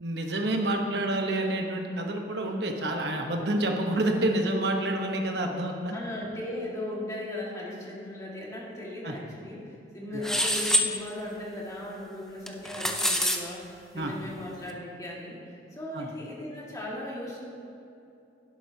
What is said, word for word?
నిజమే మాట్లాడాలి అనేటువంటి కథలు కూడా ఉంటాయి. చాలా అబద్ధం చెప్పకూడదంటే నిజం మాట్లాడమనే కదా అర్థం. ఆ! అంటే ఏదో ఉంటది కదా! 'హరిశ్చంద్రులది' నాకు తెలీదు ఆ! యాక్చువల్లీ. సినిమాలో ఏదో సినిమాలో అంటారు కదా! "నువ్వు సత్య హరిశ్చంద్రుడివా ఆ! నిజమే మాట్లాడనీకి" అని. సో, ఆ! ఇది ఇది నాకు చాలా యూజ్